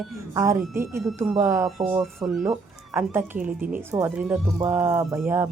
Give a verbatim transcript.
ಆ ರೀತಿ ಇದು ತುಂಬ ಪವರ್ಫುಲ್ಲು ಅಂತ ಕೇಳಿದ್ದೀನಿ. ಸೊ ಅದರಿಂದ ತುಂಬ ಭಯ